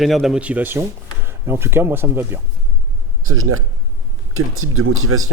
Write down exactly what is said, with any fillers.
génère de la motivation. Et en tout cas, moi, ça me va bien. Ça génère quel type de motivation ?